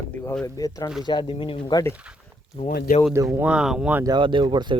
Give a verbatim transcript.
હવે બે ત્રણ થી ચાર દી મિનિમમ કાઢી હું જવું દે હું જવા દેવું પડશે